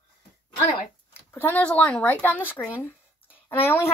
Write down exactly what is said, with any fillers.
Anyway, pretend there's a line right down the screen, and I only have